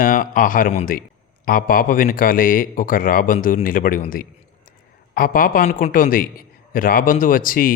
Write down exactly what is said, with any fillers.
ఆహారం ఉంది. ఆ పాప వెనుకాలే ఒక రాబందు నిలబడి ఉంది. ఆ పాప అనుకుంటోంది, రాబందు వచ్చి